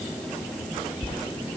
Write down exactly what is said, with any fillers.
(no speech)